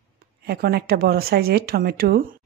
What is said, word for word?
এখন একটা বড় সাইজের টমেটো